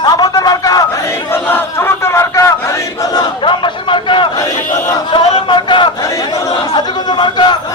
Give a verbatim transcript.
মাহমুদের মার্কা চুলুকদের মার্কা গ্রামবাসীর মার্কা শহরের মার্কা আজিগঞ্জের মার্কা